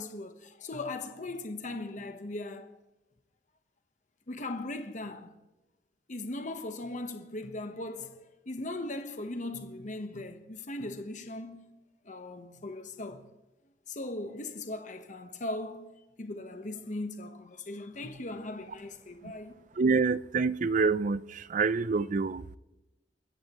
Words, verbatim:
to us. So at a point in time in life, we are we can break down. It's normal for someone to break down, but it's not left for you not to remain there. You find a solution um, for yourself. So this is what I can tell people that are listening to our conversation. Thank you and have a nice day. Bye. Yeah, thank you very much. I really love the